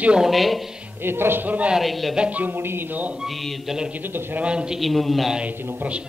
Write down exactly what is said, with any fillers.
E trasformare il vecchio mulino di, dell'architetto Fioravanti in un night, in un prossimo